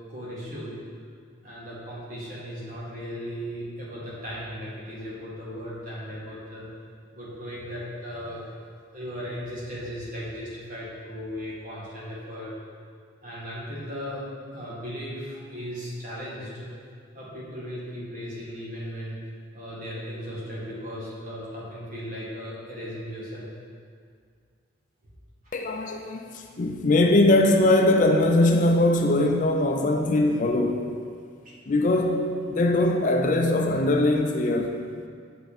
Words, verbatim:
core issue, and the competition is not really about the time, like it is about the worth and about the about proving that uh, your existence is like justified through a constant effort. And until the uh, belief is challenged, uh, people will keep racing even when uh, they are exhausted, because uh, stopping feel like uh, erasing yourself. Maybe that's why the conversation about slowing down often feel hollow because they don't address of underlying fear.